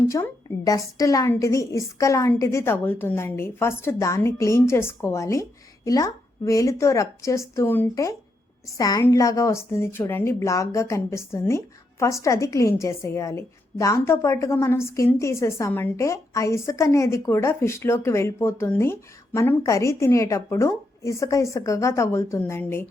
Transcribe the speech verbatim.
కొంచెం డస్ట్ లాంటిది, ఇసుక లాంటిది తగులుతుందండి. ఫస్ట్ దాన్ని క్లీన్ చేసుకోవాలి. ఇలా వేలుతో రబ్ చేస్తూ ఉంటే శాండ్ లాగా వస్తుంది చూడండి, బ్లాక్గా కనిపిస్తుంది. ఫస్ట్ అది క్లీన్ చేసేయాలి. దాంతోపాటుగా మనం స్కిన్ తీసేసామంటే ఆ ఇసుక అనేది కూడా ఫిష్లోకి వెళ్ళిపోతుంది. మనం కర్రీ తినేటప్పుడు ఇసుక ఇసుకగా తగులుతుందండి.